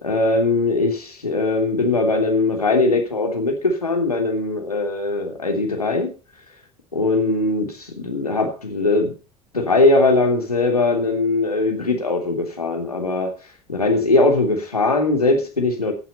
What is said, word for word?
Ähm, ich ähm, bin mal bei einem rein Elektroauto mitgefahren, bei einem äh, I D drei und habe äh, drei Jahre lang selber ein äh, Hybridauto gefahren. Aber ein reines E-Auto gefahren, selbst bin ich noch